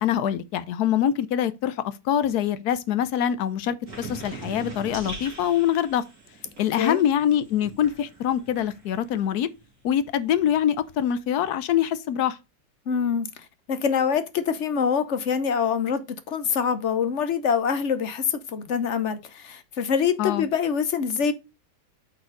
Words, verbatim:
أنا هاقول لِك، يعني هم ممكن كده يقترحوا أفكار زي الرسم مثلًا أو مشاركة قصص الحياة بطريقة لطيفة ومن غير ضغط. الأهم أوكي. يعني إنه يكون في احترام كده لاختيارات المريض، ويتقدم له يعني أكتر من خيار عشان يحس براحة. إمم، لكن أوقات كده في مواقف يعني أو أمراض بتكون صعبة والمريض أو أهله بيحسوا بفقدان أمل، فالفريق الطبي آه. بقى يوازن إزاي